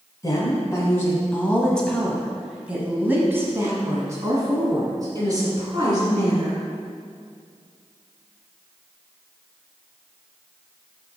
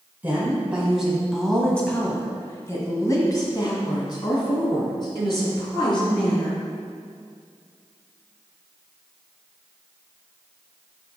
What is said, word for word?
Then, by using all its power, it leaps backwards or forwards in a surprising manner.